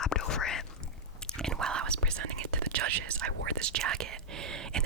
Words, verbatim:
grabbed over it, and while I was presenting it to the judges, I wore this jacket, and